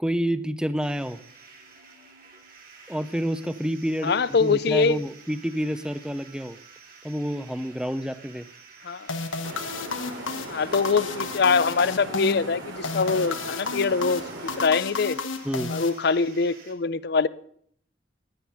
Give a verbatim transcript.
कोई टीचर ना आया हो और फिर उसका फ्री पीरियड हाँ तो उसी पीटी पीरियड सर का लग गया हो तब वो हम ग्राउंड जाते थे। हाँ हाँ तो वो हमारे साथ भी ऐसा है कि जिसका वो था ना पीरियड वो टीचर आए नहीं थे और वो खाली देख के गणित वाले